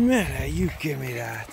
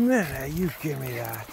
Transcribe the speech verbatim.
minute, you give me that.